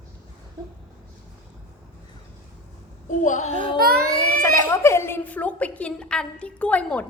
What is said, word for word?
ว้าวแสดงว่าเพลินฟลุกไปกินอันที่กล้วยหมด